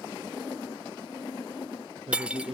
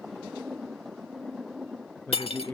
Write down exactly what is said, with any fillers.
But if you